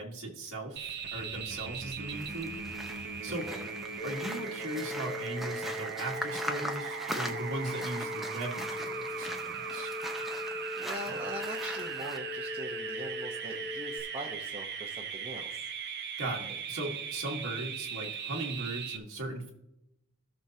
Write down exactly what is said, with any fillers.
webs itself or themselves as the main food. So are you curious about animals that go after stones or the ones that use the web? Well, I'm actually more interested in the animals that use spider silk for something else. Got it. So some birds, like hummingbirds and certain